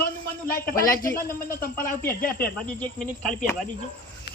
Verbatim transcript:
Manu like કરતા નામ મનુ તમ પર આવ પેજ જે પેજ વાદી એક મિનિટ ખાલી પેજ વાદી જે